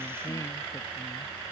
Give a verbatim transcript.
Imagina, coitadinha.